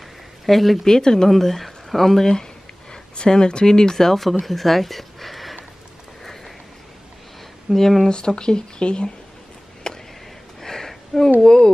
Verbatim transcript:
eigenlijk beter dan de andere. Het zijn er twee die we zelf hebben gezaaid. Die hebben een stokje gekregen. Oh wow.